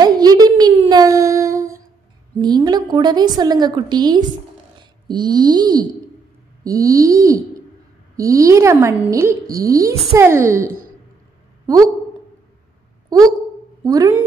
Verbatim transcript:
இடிமின்னல். நீங்களும் கூடவே சொல்லுங்க குட்டீஸ். ஈ ஈ ஈரமண்ணில் ஈசல். உ உ உருண்டை